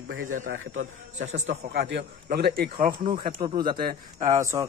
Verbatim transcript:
আগবাঢ়ি যায় তাৰ ক্ষেত্ৰত যথেষ্ট সকাহ দিয়ক লগতে এই ঘৰখনৰ ক্ষেত্ৰতো যাতে